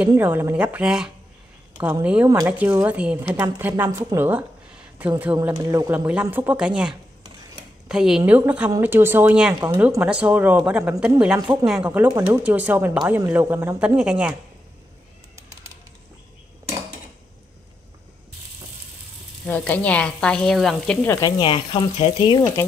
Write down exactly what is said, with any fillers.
chín rồi là mình gấp ra. Còn nếu mà nó chưa thì thêm năm thêm năm phút nữa. Thường thường là mình luộc là mười lăm phút đó cả nhà. Thay vì nước nó không nó chưa sôi nha, còn nước mà nó sôi rồi bắt đầu mình tính mười lăm phút nha, còn cái lúc mà nước chưa sôi mình bỏ vô mình luộc là mình không tính nha cả nhà. Rồi cả nhà, tai heo gần chín rồi cả nhà, không thể thiếu rồi cả nhà.